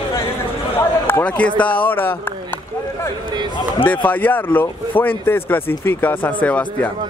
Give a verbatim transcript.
Por aquí está ahora. De fallarlo, Fuentes clasifica a San Sebastián.